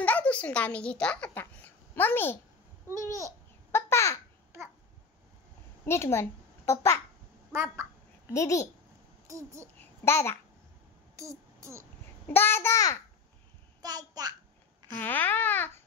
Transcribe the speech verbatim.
दुसरं आम्ही घेतो आता. मम्मी पप्पा नीट म्हण. पप्पा पप्पा दीदी दीदी दादा दीदी दादा दादा. हा